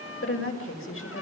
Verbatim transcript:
But in that case, you should have